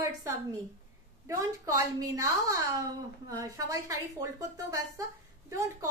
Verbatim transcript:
Words of me. Don't call me now. Sabai shari fold korteও ব্যস্ত. Don't call